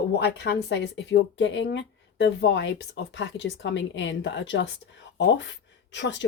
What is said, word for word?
But what I can say is if you're getting the vibes of packages coming in that are just off, trust your